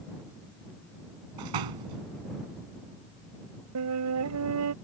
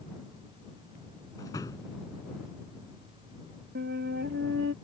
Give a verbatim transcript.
(no speech)